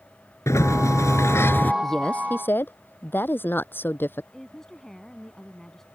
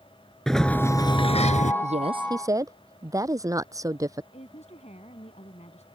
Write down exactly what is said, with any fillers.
Yes, he said. That is not so difficult.